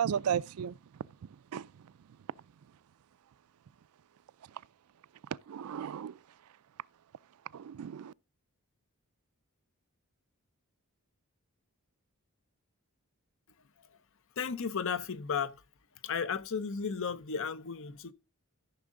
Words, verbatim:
That's what I feel. Thank you for that feedback. I absolutely love the angle you took